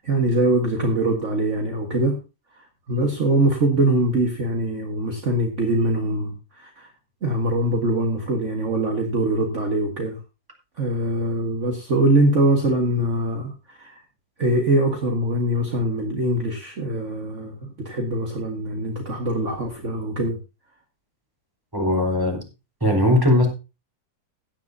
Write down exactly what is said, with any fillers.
يعني زي ويجز كان بيرد عليه يعني او كده. بس هو المفروض بينهم بيف يعني، ومستني الجديد منهم. آه، مروان بابلو هو المفروض يعني هو اللي عليه الدور يرد عليه وكده. أه بس قول لي انت مثلا، آه، ايه إيه اكتر مغني مثلا من الانجليش أه بتحب مثلا ان انت تحضر له حفلة وكده؟ هو يعني ممكن